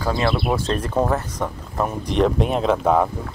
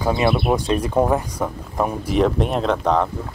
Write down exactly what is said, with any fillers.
caminhando com vocês e conversando. Tá um dia bem agradável.